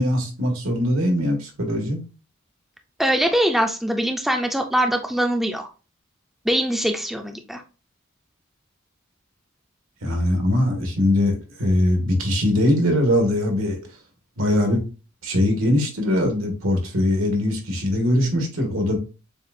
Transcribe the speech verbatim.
yansıtmak zorunda değil mi ya psikoloji? Öyle değil aslında. Bilimsel metotlarda kullanılıyor. Beyin diseksiyonu gibi. Yani ama şimdi e, bir kişi değildir herhalde ya, bir bayağı bir şeyi geniştir herhalde, portföyü elli yüz kişiyle görüşmüştür. O da